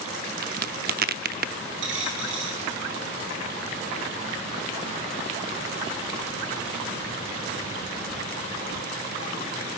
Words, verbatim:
(no speech)